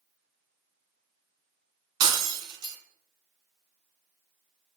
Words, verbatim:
(no speech)